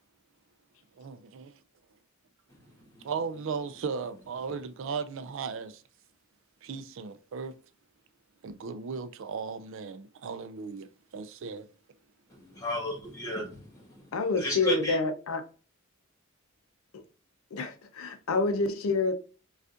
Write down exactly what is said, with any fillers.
Mhm. Oh no, sir. Father to God in the highest, peace on earth and goodwill to all men. Hallelujah. That's it. Hallelujah. I would This share could be. that. I, I would just share